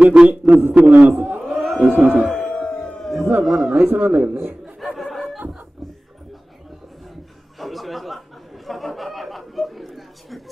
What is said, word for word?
逆に出させてもらいます。よろしくお願いします。実はまだ内緒なんだけどね。よろしくお願いします。